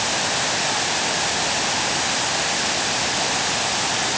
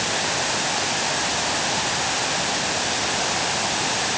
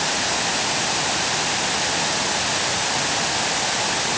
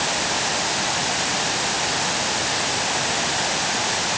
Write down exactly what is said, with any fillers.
(no speech)